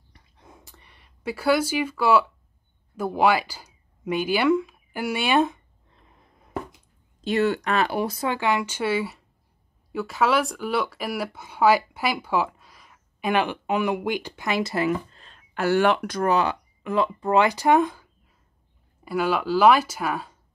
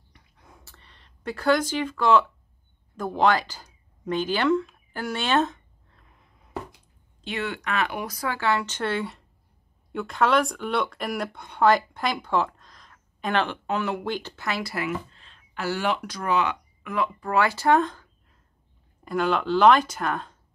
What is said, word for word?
because you've got the white medium in there, you are also going to, your colours look in the paint pot and on the wet painting a lot dry, a lot brighter and a lot lighter